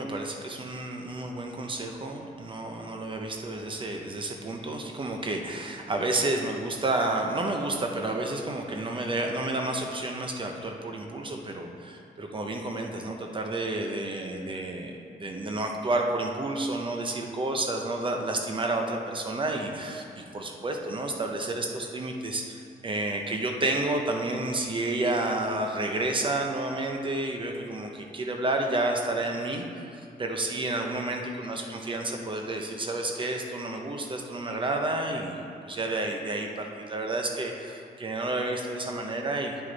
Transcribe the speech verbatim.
Me parece que es un, un muy buen consejo, no, no lo había visto desde ese, desde ese punto. Así como que a veces me gusta, no me gusta, pero a veces como que no me, de, no me da más opción más que actuar por impulso, pero, pero como bien comentas, ¿no? Tratar de, de, de, de, de no actuar por impulso, no decir cosas, no da, lastimar a otra persona y, y por supuesto, ¿no? Establecer estos límites eh, que yo tengo. También si ella regresa nuevamente y veo que como que quiere hablar, ya estará en mí. Pero sí, en algún momento con más confianza poderle decir, ¿sabes qué? Esto no me gusta, esto no me agrada, y pues ya de ahí, de ahí partir. La verdad es que, que no lo había visto de esa manera y